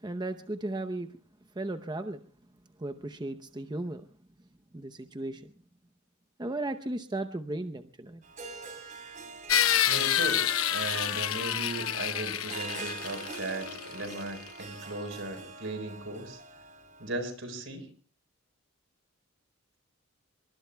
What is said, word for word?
And it's good to have a fellow traveler who appreciates the humor in the situation. I might actually start to brain them tonight. Me too. And maybe I will even take up that lemon enclosure cleaning course just to see.